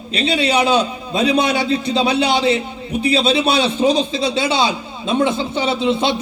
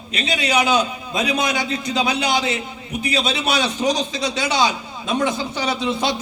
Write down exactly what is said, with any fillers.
എങ്ങനെയാണ് വരുമാന അധിഷ്ഠിതമല്ലാതെ പുതിയ വരുമാന സ്രോതസ്സുകൾ നേടാൻ നമ്മുടെ സംസ്ഥാനത്തിന് സാധ്യം?